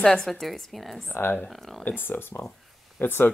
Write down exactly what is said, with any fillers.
obsessed with Dewey's penis. I, I don't know it's so small. It's so